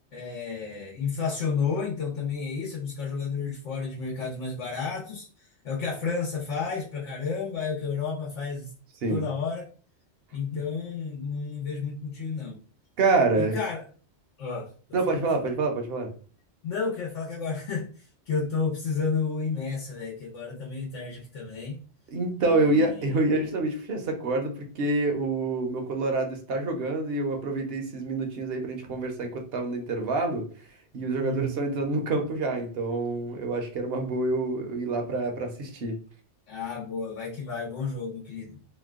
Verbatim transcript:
é, inflacionou, então também é isso, é buscar jogadores de fora de mercados mais baratos. É o que a França faz pra caramba, é o que a Europa faz toda Sim. hora. Então, não vejo muito motivo, não. E, Cara, cara, ó, pode não, pode falar. falar, pode falar, pode falar. Não, eu queria falar que agora que eu tô precisando ir nessa, velho, que agora tá meio tarde aqui também. Então, eu ia, E eu ia justamente puxar essa corda porque o meu Colorado está jogando e eu aproveitei esses minutinhos aí pra gente conversar enquanto tava no intervalo e os jogadores estão hum. entrando no campo já, então eu acho que era uma boa eu, eu ir lá pra, pra assistir. Ah, boa, vai que vai, bom jogo, querido.